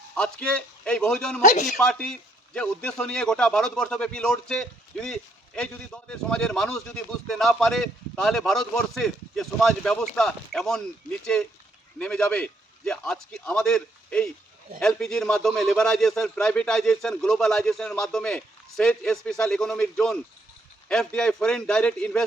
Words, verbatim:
আজকে এই বহুজন মুক্তি পার্টি যে উদ্দেশ্য নিয়ে গোটা ভারতবর্ষব্যাপী লড়ছে, যদি এই যদি আমাদের সমাজের মানুষ যদি বুঝতে না পারে তাহলে ভারতবর্ষের যে সমাজ ব্যবস্থা এমন নিচে নেমে যাবে যে আজকে আমাদের এই এলপিজির মাধ্যমে লিবারাইজেশন, প্রাইভেটাইজেশন, গ্লোবালাইজেশনের মাধ্যমে state special economic zone, FDI foreign direct invest